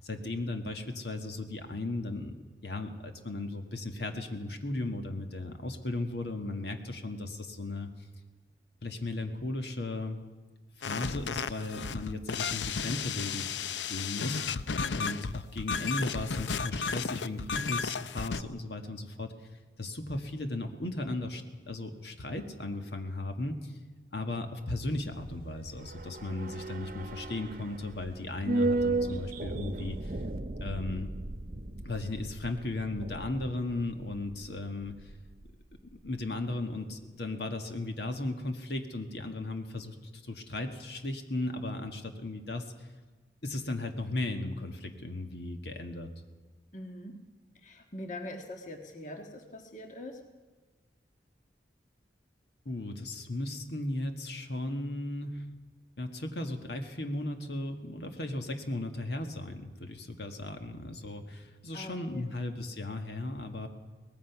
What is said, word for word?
seitdem dann beispielsweise so die einen dann, ja, als man dann so ein bisschen fertig mit dem Studium oder mit der Ausbildung wurde und man merkte schon, dass das so eine vielleicht melancholische Phase ist, weil man jetzt ein bisschen getrennte Leben leben muss. Und auch gegen Ende war es dann super stressig wegen Prüfungsphase und so weiter und so fort, dass super viele dann auch untereinander also Streit angefangen haben, aber auf persönliche Art und Weise, also dass man sich dann nicht mehr verstehen konnte, weil die eine hat dann zum Beispiel irgendwie, ähm, weiß ich nicht, ist fremdgegangen mit der anderen und ähm, mit dem anderen und dann war das irgendwie da so ein Konflikt und die anderen haben versucht so Streit zu schlichten, aber anstatt irgendwie das, ist es dann halt noch mehr in einem Konflikt irgendwie geändert. Mhm. Wie lange ist das jetzt her, dass das passiert ist? Uh, das müssten jetzt schon ja, circa so drei, vier Monate oder vielleicht auch sechs Monate her sein, würde ich sogar sagen. Also es ist schon ein halbes Jahr her, aber